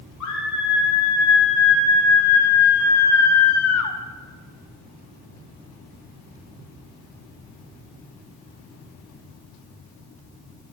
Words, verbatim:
(no speech)